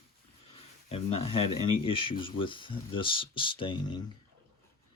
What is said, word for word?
I've not had any issues with this staining.